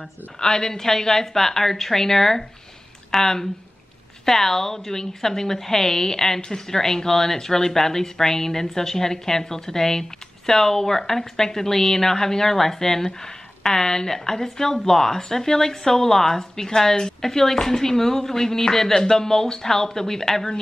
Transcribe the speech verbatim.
I didn't tell you guys, but our trainer um, fell doing something with hay and twisted her ankle, and it's really badly sprained, and so she had to cancel today. So we're unexpectedly not having our lesson, and I just feel lost. I feel like so lost because I feel like since we moved, we've needed the most help that we've ever needed.